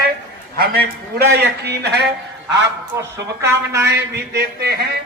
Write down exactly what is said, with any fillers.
हमें पूरा यकीन है, आपको शुभकामनाएं भी देते हैं।